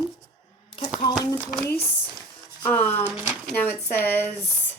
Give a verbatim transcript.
kept calling the police. Um, now it says